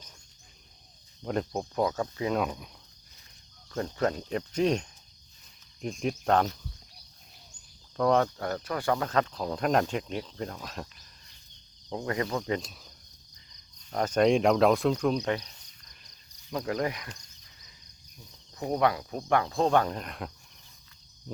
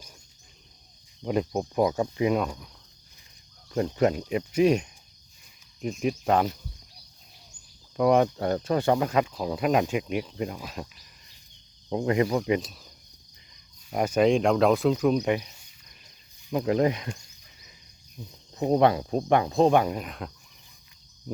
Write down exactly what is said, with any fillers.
บ่ได้พบพ่อกับพี่น้องเพื่อนเพื่อนเอฟซีติดติดตามเพราะว่าโทรศัพท์มันขัดของทางด้านเทคนิคพี่น้องผมก็เห็นว่าเป็นอาศัยเดาเดาซุ่มซุ่มไปมันก็เลยโผล่บังพุบบังโผล่บัง